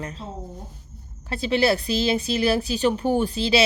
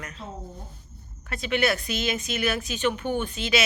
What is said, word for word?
นะเขาสิไปเลือกสีอย่างสีเหลืองสีชมพูสีแด